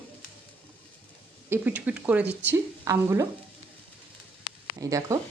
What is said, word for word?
এপিট পিট করে দিচ্ছি আমগুলো। এই দেখো